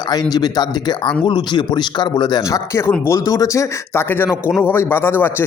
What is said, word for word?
আইনজীবী তার দিকে আঙুল উঁচিয়ে পরিষ্কার বলে দেন, সাক্ষী এখন বলতে উঠেছে, তাকে যেন কোনোভাবেই বাধা দেওয়ার